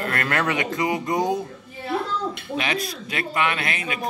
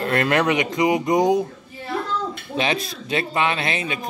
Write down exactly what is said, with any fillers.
Remember the cool ghoul? That's Dick Von Hayne, the